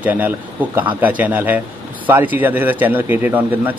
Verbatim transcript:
Channel वो कहाँ का चैनल है, तो सारी चीज़ें देख सकते हैं। चैनल क्रिएटेड ऑन करना,